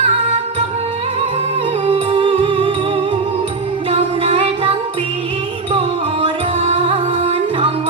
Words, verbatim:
ดอกไม้ตั้งปีโบราณ